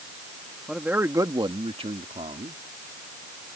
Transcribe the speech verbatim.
But a very good one, returned the clown.